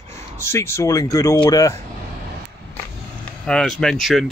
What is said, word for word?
Seats all in good order, as mentioned.